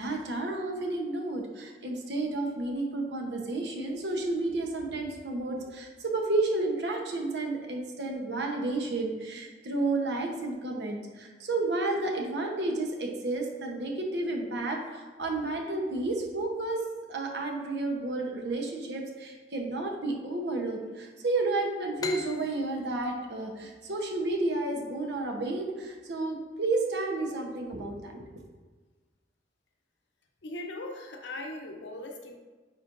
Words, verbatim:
that are often ignored. Instead of meaningful conversations, social media sometimes promotes superficial interactions and instant validation through likes and comments. So, while the advantages exist, the negative impact on mental peace, focus, uh, and real world relationships cannot be overlooked. So, you know, I'm confused over here that uh, social media is boon or a bane. So, please tell me something about that. You know, I always keep